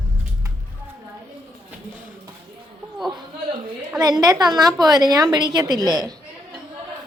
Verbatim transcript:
അതെൻ്റെ തന്നാ പോരെ, ഞാൻ പിടിക്കത്തില്ലേ.